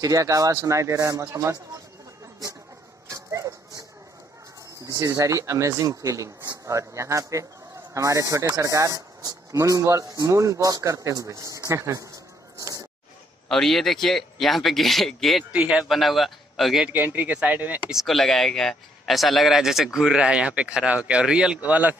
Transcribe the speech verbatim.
चिड़िया का आवाज सुनाई दे रहा है मस्त मस्त। This is very amazing feeling. और यहाँ पे हमारे छोटे सरकार मून वॉक मून वॉक करते हुए और ये देखिए यहाँ पे गे, गेट ही है बना हुआ और गेट के एंट्री के साइड में इसको लगाया गया है। ऐसा लग रहा है जैसे घूर रहा है यहाँ पे खड़ा होकर और रियल वाला